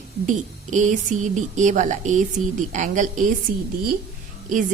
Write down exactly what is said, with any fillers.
D, A C D, A वाला A C D, angle A C D is